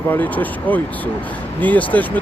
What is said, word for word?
Cześć Ojcu. Nie jesteśmy